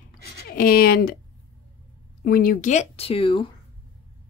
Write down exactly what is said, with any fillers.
And when you get to